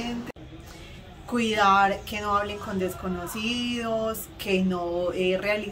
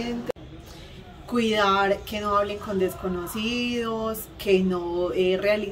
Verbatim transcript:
Cuidar que no hablen con desconocidos, que no eh, realicen